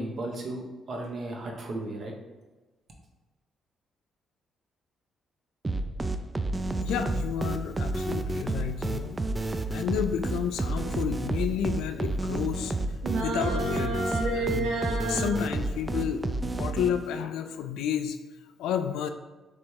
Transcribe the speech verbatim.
impulsive or in a hurtful way, right? Yeah, you are absolutely right. Anger becomes harmful mainly when it grows without awareness. Sometimes people bottle up anger for days or months